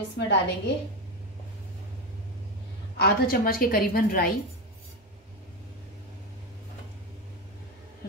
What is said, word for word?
इसमें डालेंगे आधा चम्मच के करीबन राई,